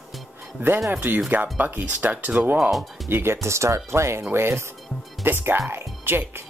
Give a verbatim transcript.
Then after you've got Bucky stuck to the wall, you get to start playing with this guy, Jake.